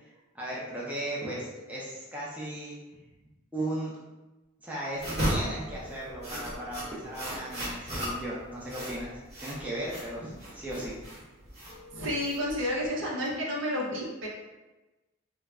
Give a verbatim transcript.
A ver, creo que pues es casi un... O sea, es tienes que hacerlo para, para empezar a ver anime, yo, no sé qué opinas. Tienes que ver, pero sí o sí. Sí, considero que sí, o sea, no es que no me lo vi, pero